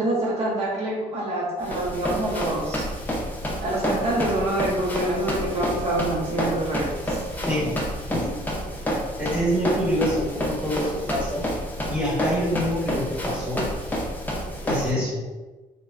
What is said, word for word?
Estás acertando a las, a los, digamos, los, a los habitantes de zona de gobierno que trabajan en las de redes. Sí. Es muy curioso cómo todo eso pasa. Y acá hay un número que pasó. Es eso.